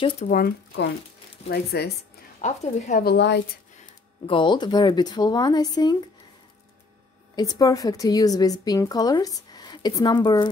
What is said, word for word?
just one cone like this. After we have a light gold, very beautiful one, I think. It's perfect to use with pink colors. It's number